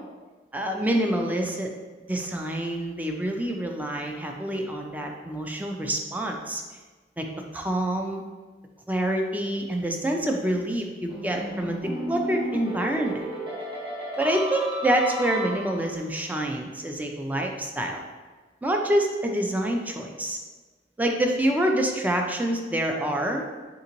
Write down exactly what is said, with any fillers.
uh, minimalist design, they really rely heavily on that emotional response, like the calm, the clarity, and the sense of relief you get from a decluttered environment. But I think that's where minimalism shines as a lifestyle, not just a design choice. Like the fewer distractions there are,